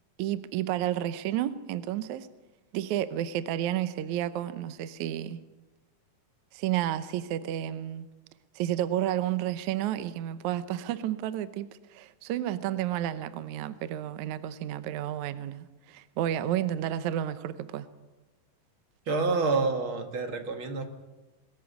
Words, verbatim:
Y, y para el relleno, entonces, dije vegetariano y celíaco, no sé si, si nada, si se te, si se te ocurre algún relleno y que me puedas pasar un par de tips. Soy bastante mala en la comida, pero en la cocina, pero bueno, nada. Voy a, voy a intentar hacer lo mejor que pueda. Yo te recomiendo.